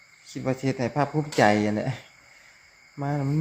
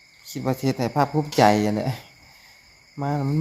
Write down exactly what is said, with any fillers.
คิดว่าเทศไทยภาพภูมิใจอย่างนี้มา